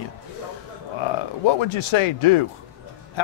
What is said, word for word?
Uh, what would you say do?